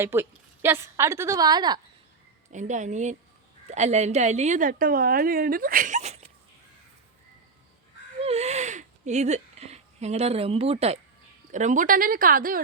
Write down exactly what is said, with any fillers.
പോയി. യെസ്, അടുത്തത് വാഴ. എൻ്റെ അനിയൻ അല്ല എൻ്റെ അനിയൻ നട്ട വാഴയാണ് ഇത്. ഞങ്ങളുടെ റംബൂട്ടാൻ. റംബൂട്ടാൻ്റെ ഒരു കഥയുണ്ട്.